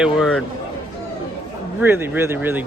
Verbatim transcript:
They were really, really, really